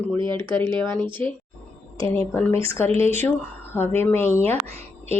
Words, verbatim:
Muli add કરી લેવાની છે, તેને પણ મિક્સ કરી લઈશું। હવે મેં અહીંયા